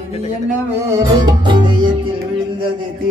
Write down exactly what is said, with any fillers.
என்ன வேலை இதயத்தில் விழுந்தது